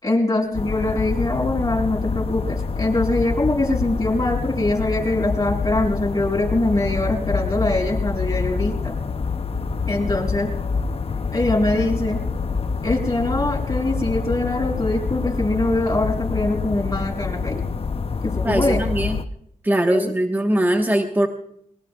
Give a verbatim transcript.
Entonces yo le dije, ah, bueno, dale, no te preocupes. Entonces ella como que se sintió mal porque ella sabía que yo la estaba esperando. O sea, yo duré como media hora esperándola a ella cuando yo yo lista. Entonces ella me dice, este, no, Kelly, sigue tú de largo, tú disculpas que mi novio ahora está peleando con un man acá en la calle. Que fue Ah, como eso de, también, claro, eso no es normal, o sea, y por